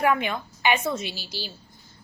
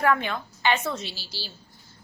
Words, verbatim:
ગ્રામ્ય એસઓજીની ટીમ।